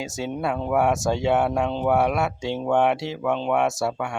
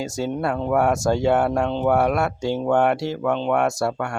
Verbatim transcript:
สินนังวาสยานังวาลติงวาทิวังวาสัพพะ